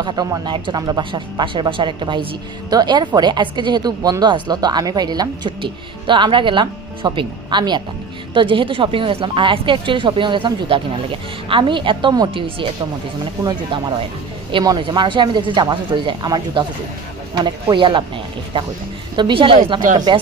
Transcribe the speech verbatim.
খাটো মনে একজন আমরা বাসার পাশের বাসার একটা ভাইজি। তো এরপরে আজকে যেহেতু বন্ধ আসলো তো আমি পাই দিলাম ছুটি, তো আমরা গেলাম শপিং, আমি আর তানি। তো যেহেতু শপিংয়ে গেছিলাম, আর আজকে অ্যাকচুয়ালি শপিংয়ে গেছিলাম জুতা কেনার লেগে। আমি এত মোটি হয়েছি এত মোটি হয়েছি মানে কোনো জুতা আমার হয় না এমন হয়েছে। মানুষে আমি দেখছি জামা ছোট হয়ে যায়, আমার জুতা ছোট অনেক কইয়া লাভ নেই আর কি, সেটা হয়ে যায়। তো বিশালে গেছিলাম একটা